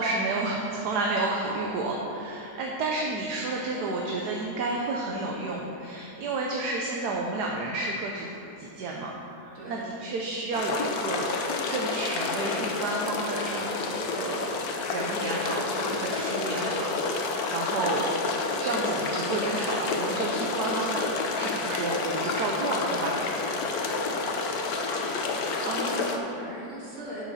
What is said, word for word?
是没有从来没有考虑过。哎，但是你说的这个我觉得应该会很有用。因为就是现在我们两个人是各执己见嘛，那的确需要有一个更权威、更官方的这种人也好，或者机构也好，然后这样子我们就会更好，我们就从官方的看说我们照做的话。